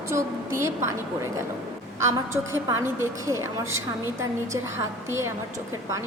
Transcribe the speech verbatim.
চোখ দিয়ে পানি পড়ে গেল। আমার চোখে পানি দেখে আমার স্বামী তার নিজের হাত দিয়ে আমার চোখের পানি